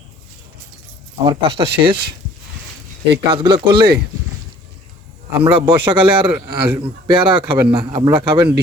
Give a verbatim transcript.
আমার কাজটা শেষ। এই কাজগুলো করলে আমরা বর্ষাকালে আর পেয়ারা খাবেন না, আপনারা খাবেন